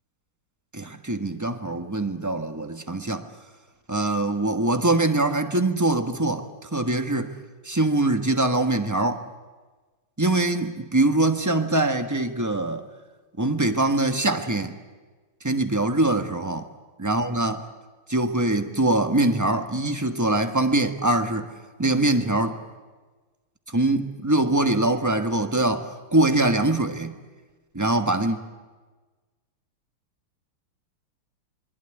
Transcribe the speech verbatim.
哎呀，这你刚好问到了我的强项。呃，我我做面条儿还真做的不错，特别是西红柿鸡蛋捞面条儿。因为比如说像在这个我们北方的夏天，天气比较热的时候，然后呢就会做面条儿，一是做来方便，二是那个面条儿从热锅里捞出来之后都要过一下凉水，然后把那